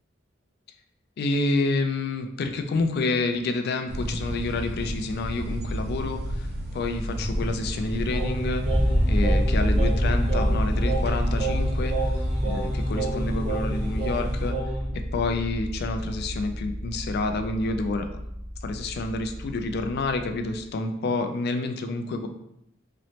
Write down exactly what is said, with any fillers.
Ehm, perché comunque richiede tempo, ci sono degli orari precisi, no? Io comunque lavoro, poi faccio quella sessione di training eh, che è alle due e trenta, no, alle tre e quarantacinque, eh, che corrisponde proprio all'orario di New York, e poi c'è un'altra sessione più in serata, quindi io devo fare sessione, andare in studio, ritornare, capito? Sto un po' nel mentre comunque